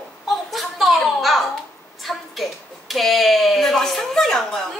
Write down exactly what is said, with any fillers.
어, 먹고 싶다. 참기름과 참깨. 오케이. 근데 맛이 상상이 안 가요.